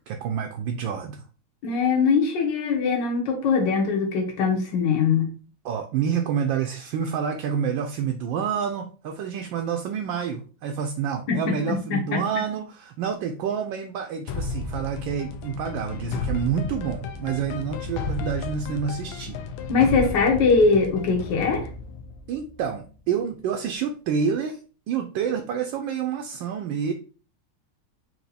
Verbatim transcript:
que é com Michael B. Jordan. É, nem cheguei a ver, não, não tô por dentro do que que tá no cinema. Ó, me recomendaram esse filme, falaram que era o melhor filme do ano. Aí eu falei, gente, mas nós estamos em maio. Aí eu falei assim, não, é o melhor filme do ano, não tem como, é, imba... é tipo assim, falaram que é impagável, dizem que é muito bom, mas eu ainda não tive a oportunidade de ir no cinema assistir. Mas você sabe o que que é? Então, eu, eu assisti o trailer e o trailer pareceu meio uma ação, meio.